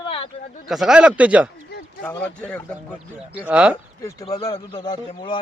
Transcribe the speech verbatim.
कसा काय लागतोय चहा? चांगला एकदम टेस्ट बाजार दुधात असल्यामुळे